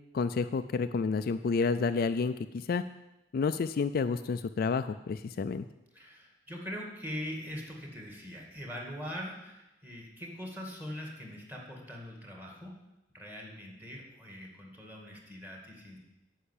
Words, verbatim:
consejo, qué recomendación pudieras darle a alguien que quizá no se siente a gusto en su trabajo, precisamente? Yo creo que esto que te decía, evaluar, eh, qué cosas son las que me está aportando el trabajo realmente, eh, con toda honestidad y sin